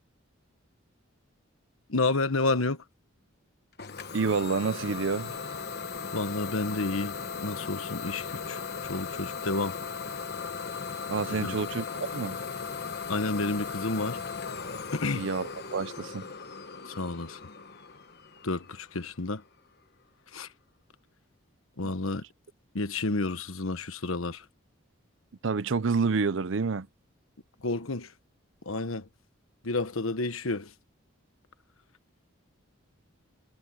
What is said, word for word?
Ne haber, ne var ne yok? İyi vallahi, nasıl gidiyor? Vallahi ben de iyi. Nasıl olsun, iş güç. Çoluk çocuk devam. Aa, senin Yani, çoluk çocuk var mı? aynen benim bir kızım var. İyi, Allah başlasın. Sağ olasın. Dört buçuk yaşında. Vallahi yetişemiyoruz hızına şu sıralar. Tabii çok hızlı büyüyordur değil mi? Korkunç. Aynen. Bir haftada değişiyor.